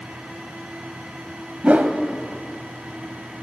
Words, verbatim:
(no speech)